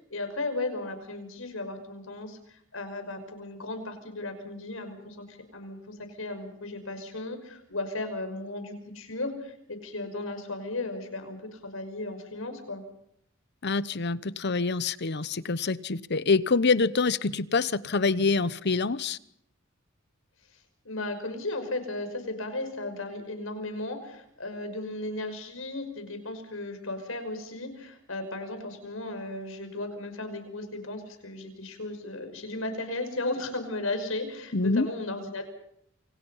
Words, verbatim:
Et après, ouais, dans l'après-midi, je vais avoir tendance, heu, bah, pour une grande partie de l'après-midi, à me concentrer à me consacrer à mon projet passion ou à faire, heu, mon rendu couture et puis, heu, dans la soirée, heu, je vais un peu travailler en freelance, quoi. Ah, tu vas un peu travailler en freelance, c'est comme ça que tu fais et combien de temps est-ce que tu passes à travailler en freelance? Bah, comme dit, en fait, heu, ça, c'est pareil, ça varie énormément, heu, de mon énergie, des dépenses que je dois faire aussi. Heu, par exemple, en ce moment, heu, je dois quand même faire des grosses dépenses parce que j'ai des choses, heu, j'ai du matériel qui est en train de me lâcher, Mmh mh. notamment mon ordinateur.